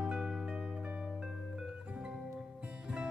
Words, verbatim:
(no speech)